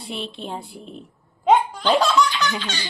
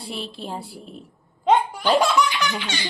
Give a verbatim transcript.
হাসি কি হাসি